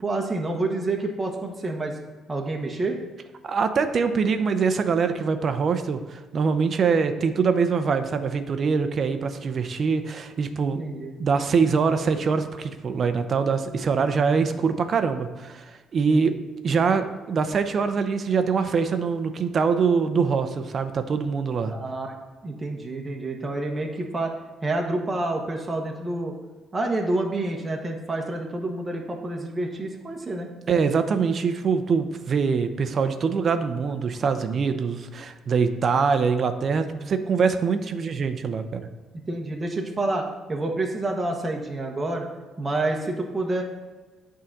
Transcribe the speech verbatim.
Pô, assim, não vou dizer que pode acontecer, mas alguém mexer? Até tem o perigo, mas essa galera que vai pra hostel, normalmente é, tem tudo a mesma vibe, sabe? Aventureiro, quer ir pra se divertir, e tipo, Entendi. dá seis horas, sete horas, porque tipo, lá em Natal, dá- esse horário já é escuro pra caramba. E já das sete horas ali, você já tem uma festa no, no quintal do, do hostel, sabe? Tá todo mundo lá. Ah, entendi, entendi. Então ele meio que faz, reagrupa o pessoal dentro do, ah, né, do ambiente, né? Tem, faz trazer todo mundo ali para poder se divertir e se conhecer, né? É, exatamente, tipo, tu vê pessoal de todo lugar do mundo, dos Estados Unidos, da Itália, Inglaterra, tipo, você conversa com muito tipo de gente lá, cara. Entendi. Deixa eu te falar, eu vou precisar dar uma saidinha agora, mas se tu puder